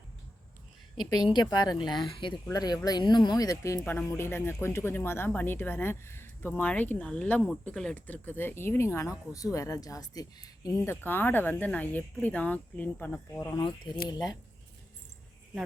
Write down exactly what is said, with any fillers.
இப்போ இங்கே பாருங்களேன், இதுக்குள்ளே எவ்வளோ இன்னமும் இதை க்ளீன் பண்ண முடியலைங்க. கொஞ்சம் கொஞ்சமாக தான் பண்ணிட்டு வரேன். இப்போ மழைக்கு நல்ல முட்டுகள் எடுத்துருக்குது. ஈவினிங் ஆனால் கொசு வேறு ஜாஸ்தி. இந்த காடை வந்து நான் எப்படி தான் க்ளீன் பண்ண போகிறேனோ தெரியல.